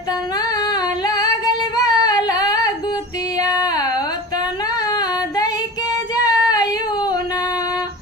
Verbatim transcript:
तना लागल वाला गुतिया तना दई के जायू ना